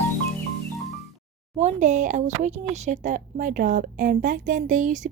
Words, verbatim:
One day, I was working a shift at my job, and back then they used to